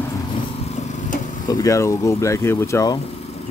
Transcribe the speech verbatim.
What we got old Gold Black here with y'all.